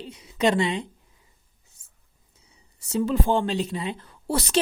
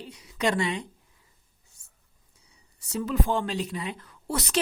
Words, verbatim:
करना है, simple form में लिखना है, उसके